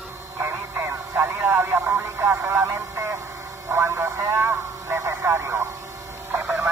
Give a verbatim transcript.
Eviten salir a la vía pública solamente cuando sea necesario. Que